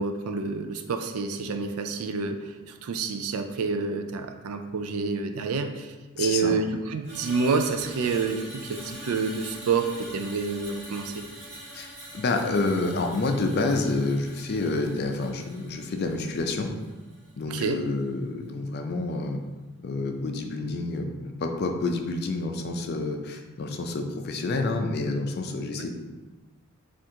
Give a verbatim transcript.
Reprendre le le sport, c'est c'est jamais facile, heu, surtout si si après, heu, tu as tu as un projet, heu, derrière C'est et heu, ça. du coup, dis-moi, ça serait, heu, du coup, quel type, heu, de sport que tu aimerais, heu, recommencer? Bah, heu, alors moi de base, heu, je fais, heu, de la enfin je je fais de la musculation, donc OK. heu, donc vraiment, heu heu, bodybuilding, heu, pas pas bodybuilding dans le sens, heu, dans le sens, heu, professionnel, hein, mais dans le sens, heu, j'essaie Ouais.